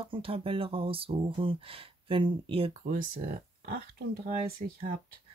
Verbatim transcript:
Sockentabelle raussuchen. Wenn ihr Größe achtunddreißig habt,